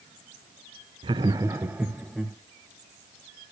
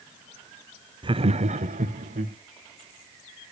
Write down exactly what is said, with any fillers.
(no speech)